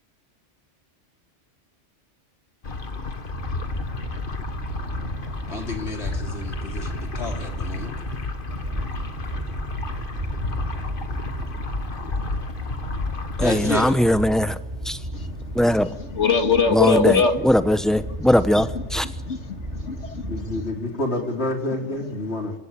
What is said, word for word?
I don't think Mid-Axe is in a position to talk at the moment. Hey, you know, I'm here, man. Man, what up, what up, long what up, day. What up? What up, S J? What up, y'all? You, you, you pulled up the verse, S J? You wanna?